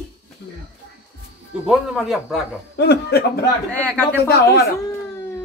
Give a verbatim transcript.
O bom do Maria Braga. Maria Braga. É, cadê a foto?